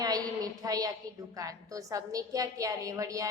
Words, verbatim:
आई मिठाइया की दुकान। तो सबने क्या किया, रेवड़िया